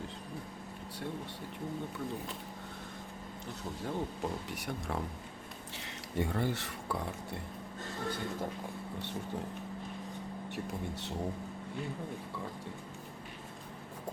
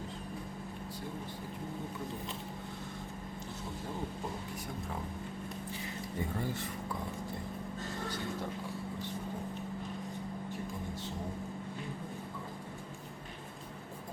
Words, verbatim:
Це ось такий випадок. Ну що, взяв по пятьдесят грамм. Играешь в карты. Це так присутствує. Типа вінцов. І грають в карти.